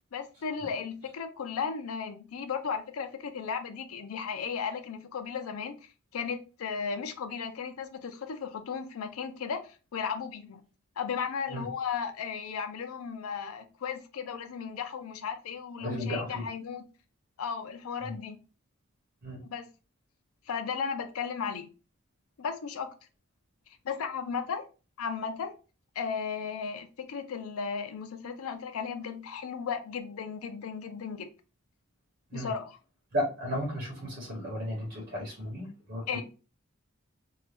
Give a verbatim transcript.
بس ال- الفكرة كلها ان دي برضو على فكرة فكرة اللعبة دي دي حقيقية. قالك ان في قبيلة زمان كانت آه، مش قبيلة، كانت ناس بتتخطف ويحطوهم في مكان كده ويلعبوا بيهم. آه، بمعنى اللي هو امم. آه، يعملوا لهم آه، كويز كده ولازم ينجحوا ومش عارف ايه، ولو مش لازم ينجحوا هينجح فيه. هيموت. اه الحوارات دي. مم. بس فده اللي انا بتكلم عليه، بس مش اكتر. بس عامة عامة آه، فكرة ال- المسلسلات اللي انا قلت لك عليها بجد حلوة جدا جدا جدا جدا امم. بصراحة. لا، انا ممكن اشوف المسلسل الاولاني اللي انت قلت عليه اسمه ايه اللي هو